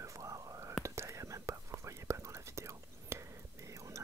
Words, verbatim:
voir euh, de taille, même pas, vous le voyez pas dans la vidéo, mais on a